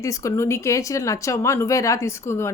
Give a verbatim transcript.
తీసుకుని నువ్వు నీకేం చీరలు నచ్చవమ్మా నువ్వే రా తీసుకుందు